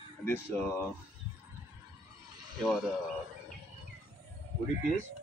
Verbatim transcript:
And this uh, your uh, woody paste.